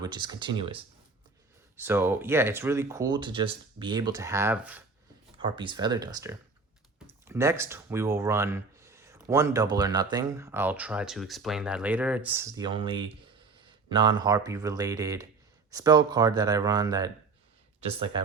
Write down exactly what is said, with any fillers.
which is continuous. So yeah, it's really cool to just be able to have Harpy's Feather Duster. Next, we will run one double or nothing. I'll try to explain that later. It's the only non-Harpy related spell card that I run that, just like I